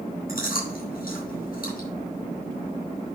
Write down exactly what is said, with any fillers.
(no speech)